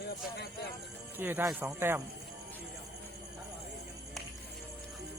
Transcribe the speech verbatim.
ที่ได้สองแต้ม